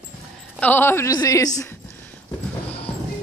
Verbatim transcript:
Ja, precis.